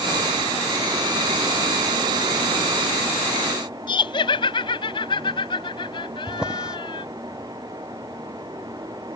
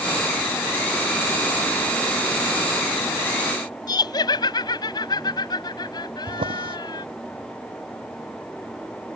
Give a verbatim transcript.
(no speech)